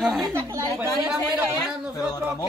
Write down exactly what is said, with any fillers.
Nosotros